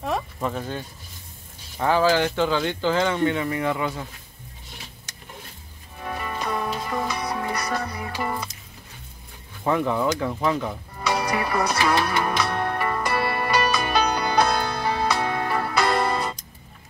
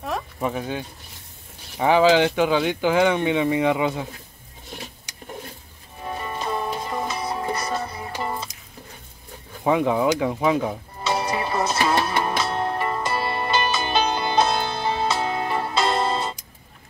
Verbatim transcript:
¿Ah? Para que sí. Ah, vaya, estos raritos eran, miren, amiga Rosa. Juanga, oigan, Juanga.